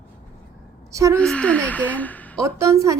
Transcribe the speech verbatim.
샤론 스톤에겐 어떤 사냥